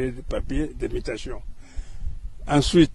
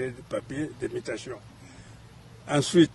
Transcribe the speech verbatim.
de papier d'imitation. Ensuite,